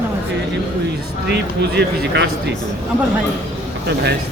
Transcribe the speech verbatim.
স্ত্রী ফুজিয়ে ফিজি কার স্ত্রী? আমার ভাই। আপনার ভাই?